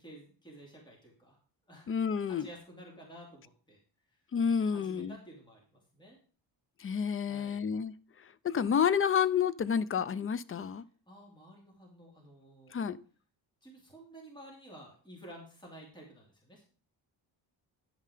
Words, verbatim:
け経済社会というか、う立ちん。やすくなるかなと思ってう始めたっん。ていうのもありますね。へえ。はい。なんか周りの反応って何かありました？ああ、周りの反応、あの、はい。自分そんなに周りには言いふらさないタイプなんですよね。